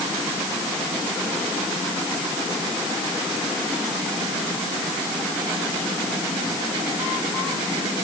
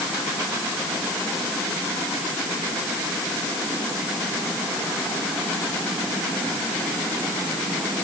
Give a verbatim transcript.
(no speech)